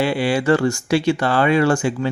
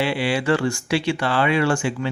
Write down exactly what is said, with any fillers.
ഏത് റിസ്റ്റയ്ക്ക് താഴെയുള്ള സെഗ്മെൻറ്റ്